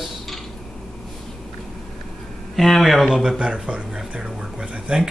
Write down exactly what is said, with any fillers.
And we have a little bit better photograph there to work with, I think.